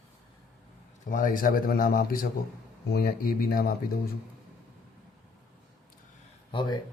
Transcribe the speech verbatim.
તમારા હિસાબે તમે નામ આપી શકો. હું અહીંયા એ બી નામ આપી દઉં છું. હવે